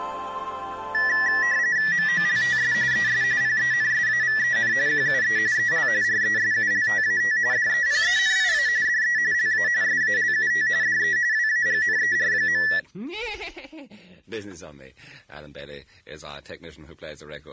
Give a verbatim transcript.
And there you heard the Safaris with a little thing entitled Wipeout, which is what Alan Bailey will be done with very shortly if he does any more of that business on me. Alan Bailey is our technician who plays the record.